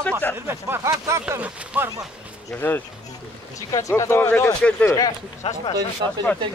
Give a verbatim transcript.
Так, так, так. Чика, чика, давай, давай. Шашма, шашма.